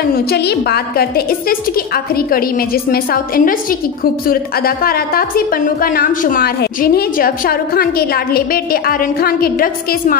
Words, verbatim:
चलिए बात करते हैं इस लिस्ट की आखिरी कड़ी में, जिसमें साउथ इंडस्ट्री की खूबसूरत अदाकारा तापसी पन्नू का नाम शुमार है, जिन्हें जब शाहरुख खान के लाडले बेटे आर्यन खान के ड्रग्स केस